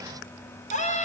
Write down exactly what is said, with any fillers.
(no speech)